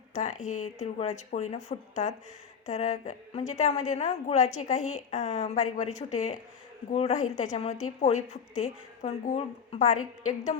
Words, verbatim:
आता हे तिळगुळाची पोळी ना फुटतात, तर म्हणजे त्यामध्ये ना गुळाचे काही बारीक बारीक छोटे गूळ राहील त्याच्यामुळे ती पोळी फुटते. पण गूळ बारीक एकदम